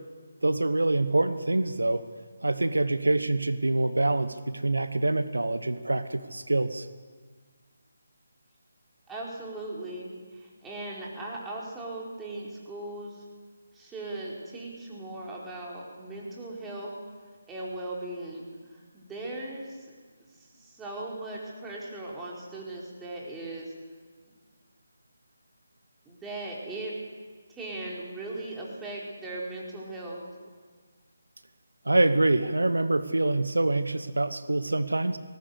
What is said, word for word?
those are really important things, though. I think education should be more balanced between academic knowledge and practical skills. Absolutely. And I also think schools should teach more about mental health and well-being. There's so much pressure on students that is that it can really affect their mental health. I agree. I remember feeling so anxious about school sometimes.